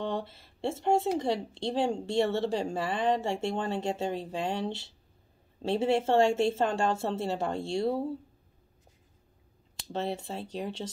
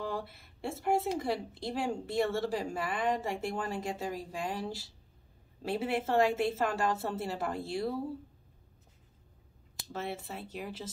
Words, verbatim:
This person could even be a little bit mad, like they want to get their revenge. Maybe they feel like they found out something about you, but it's like you're just